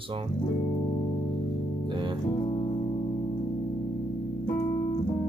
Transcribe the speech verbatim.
on. Then